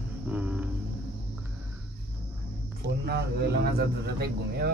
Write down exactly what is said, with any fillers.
phone न लगाना जादू रहता है घूमे